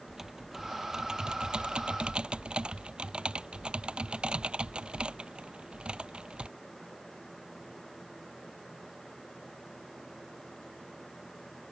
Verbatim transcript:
(no speech)